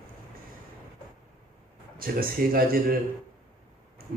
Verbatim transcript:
제가 세 가지를